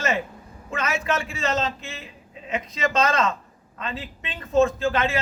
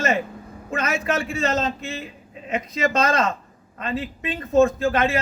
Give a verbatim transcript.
पूण आयज काल कितें जालां की एकशे बारा आनी पिंक फोर्स त्यो गाडी